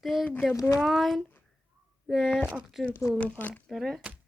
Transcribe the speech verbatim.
De Bruyne ve Aktürkoğlu kartları.